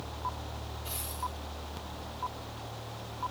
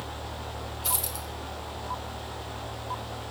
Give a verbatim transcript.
(no speech)